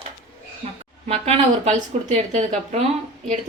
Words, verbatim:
மக்கான ஒரு பல்ஸ் கொடுத்து எடுத்ததுக்கப்புறம் எடுத்து